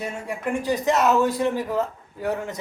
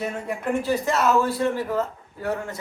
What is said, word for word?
నేను ఎక్కడి నుంచి వస్తే ఆ వయసులో మీకు వివరణ